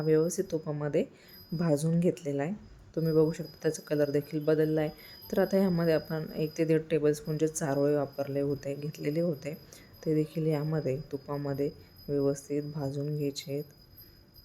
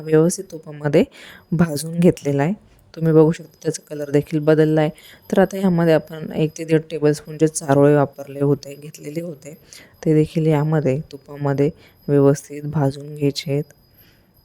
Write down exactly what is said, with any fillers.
व्यवस्थित तुपामध्ये भाजून घेतलेला आहे. तुम्ही बघू शकता त्याचा कलर देखील बदलला आहे. तर आता यामध्ये आपण एक ते दीड टेबलस्पूनचे चारोळे वापरले होते घेतलेले होते ते देखील यामध्ये तुपामध्ये व्यवस्थित भाजून घ्यायचे आहेत.